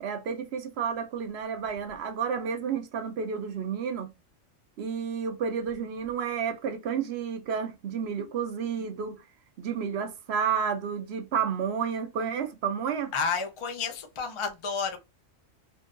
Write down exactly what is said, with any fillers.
É até difícil falar da culinária baiana. Agora mesmo a gente está no período junino, e o período junino é época de canjica, de milho cozido, de milho assado, de pamonha. Conhece pamonha? Ah, eu conheço, pam- adoro